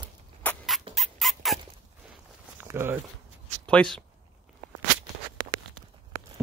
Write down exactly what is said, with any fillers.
Good. Place.